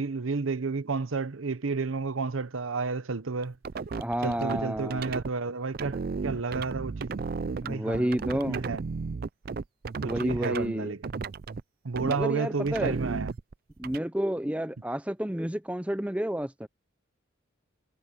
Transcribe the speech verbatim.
Reel देखी होगी, concert AP Dhillon का कॉन्सर्ट था, आया था चलते हुए चलते हुए चलते हुए गाने गाते हुए आया था भाई। क्या क्या लग रहा था वो चीज, वही तो है, वही वही बूढ़ा हो गया तो भी स्टाइल में आया। मेरे को यार आज तक तुम म्यूजिक कॉन्सर्ट में गए हो आज तक?